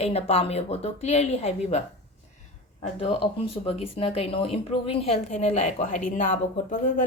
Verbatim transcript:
ꯑꯩꯅ ꯄꯥꯝꯃꯤꯕ ꯄꯣꯠꯇꯣ ꯀ꯭ꯂꯤꯌꯔꯂꯤ ꯍꯥꯏꯕꯤꯕ ꯑꯗꯣ ꯑꯍꯨꯝꯁꯨꯕꯒꯤꯁꯤꯅ ꯀꯩꯅꯣ ꯏꯝꯄ꯭ꯔꯨꯚꯤꯡ ꯍꯦꯜꯊ ꯍꯥꯏꯅ ꯂꯥꯛꯑꯦꯀꯣ ꯍꯥꯏꯗꯤ ꯅꯥꯕ ꯈꯣꯠꯄꯒ